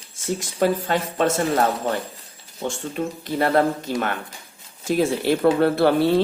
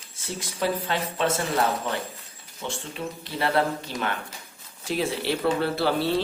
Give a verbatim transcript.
six point five percent লাভ হয় বস্তুটোৰ কিনা দাম কিমান ঠিক আছে এই প্ৰবলেমটো আমি